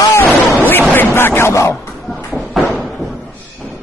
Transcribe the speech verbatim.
Oh! Leaping back elbow!